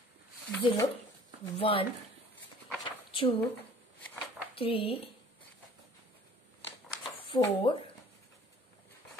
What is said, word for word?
zero, one, two, three, four,